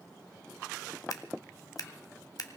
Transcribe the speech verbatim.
(no speech)